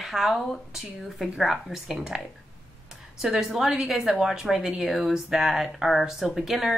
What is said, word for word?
how to figure out your skin type. So there's a lot of you guys that watch my videos that are still beginners